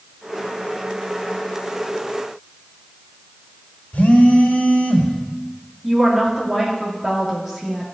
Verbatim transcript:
You are not the wife of Baldos yet.